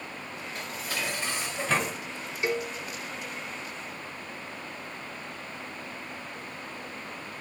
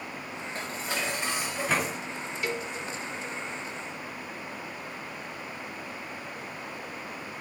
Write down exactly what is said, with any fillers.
(no speech)